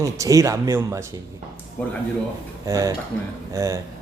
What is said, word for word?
제일 안 매운 맛이. 머리 간지러워. 예. 예.